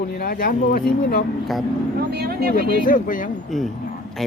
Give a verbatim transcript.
นี่นะอาจารย์บอกว่าสี่หมื่นหรอกครับเราเมียมันเนี่ยไปเสื่อมไปยังอืม